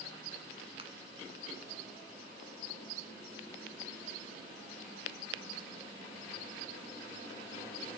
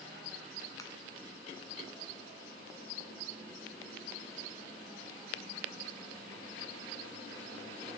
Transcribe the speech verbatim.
(no speech)